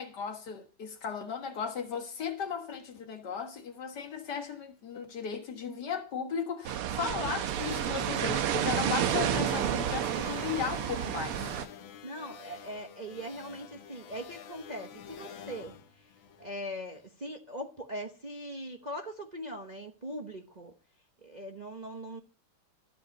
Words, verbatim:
negócio, escalonou o negócio, aí você toma frente do negócio e você ainda se acha no, no direito de vir a público falar disso de você fez. Era bastante humilhar um pouco mais. Não, é, é, e é realmente assim, é que acontece, se você é, se, op, é, se coloca a sua opinião, né, em público, é, não, não, não